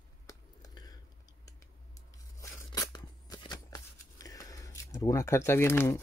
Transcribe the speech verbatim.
Algunas cartas vienen